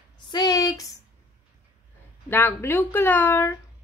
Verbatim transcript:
six. Dark blue color.